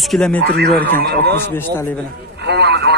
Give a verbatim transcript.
uch kilometr yurar ekan oltmish beshtalik bilan.